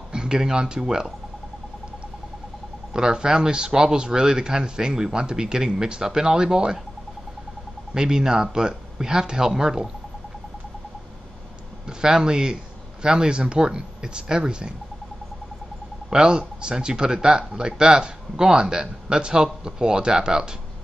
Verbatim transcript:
getting on too well. But are family squabbles really the kind of thing we want to be getting mixed up in, Ollie boy? Maybe not, but we have to help Myrtle. The family... family is important. It's everything. Well, since you put it that like that, go on then. Let's help the poor Dap out.